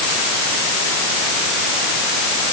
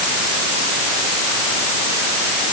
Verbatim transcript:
(no speech)